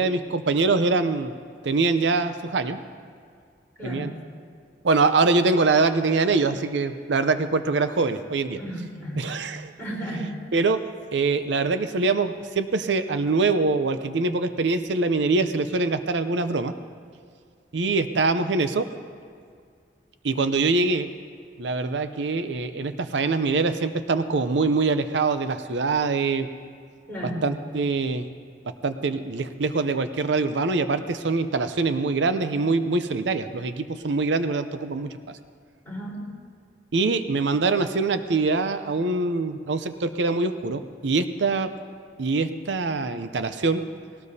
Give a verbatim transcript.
Mis compañeros eran, tenían ya sus años. Tenían, bueno, ahora yo tengo la edad que tenían ellos, así que la verdad que encuentro que eran jóvenes hoy en día. Pero eh, la verdad que solíamos, siempre se, al nuevo o al que tiene poca experiencia en la minería se le suelen gastar algunas bromas. Y estábamos en eso. Y cuando yo llegué, la verdad que eh, en estas faenas mineras siempre estamos como muy, muy alejados de las ciudades, claro. bastante... bastante lejos de cualquier radio urbano, y aparte son instalaciones muy grandes y muy, muy solitarias. Los equipos son muy grandes, por lo tanto ocupan mucho espacio. Ajá. Y me mandaron a hacer una actividad a un, a un sector que era muy oscuro, y esta, y esta instalación